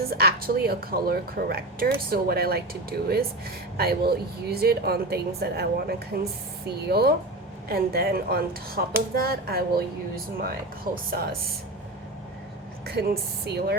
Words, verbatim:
This is actually a color corrector, so what I like to do is I will use it on things that I want to conceal, and then on top of that I will use my Kosas concealer.